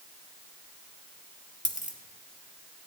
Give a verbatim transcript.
(no speech)